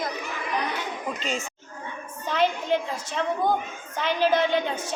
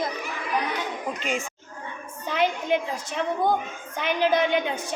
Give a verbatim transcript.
Okay sign એટલે દર્શાવવો, sign એટલે દર્શાવવો.